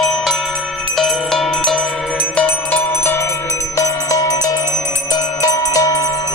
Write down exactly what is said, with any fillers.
(no speech)